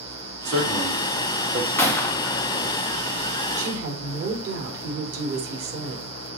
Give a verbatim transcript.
Certainly. But... She had no doubt he would do as he said.